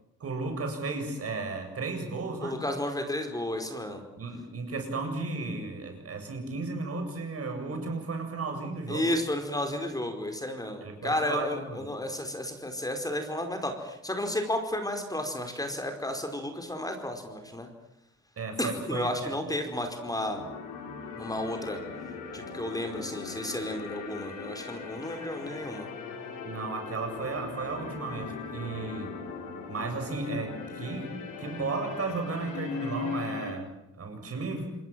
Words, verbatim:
Que o Lucas fez é, três gols, O né? Lucas Moura fez três gols, isso mesmo. Em, em questão de, assim, quinze minutos e o último foi no finalzinho do jogo. Isso, foi no finalzinho do jogo, isso aí mesmo. Ele Cara, eu, eu, eu não- essa, essa, essa, essa daí foi uma mental. Só que eu não sei qual que foi mais próximo. Acho que essa época, essa do Lucas foi mais próxima, eu acho, né? É, foi, Eu foi, acho que não é, teve uma, tipo, uma, uma outra, tipo, que eu lembro, assim, não sei se você lembra de alguma. Eu acho que eu não, eu não lembro de nenhuma. não, aquela foi a, foi a última mesmo. E, mas assim, é, que, que bola que tá jogando a Inter de Milão. É, é um time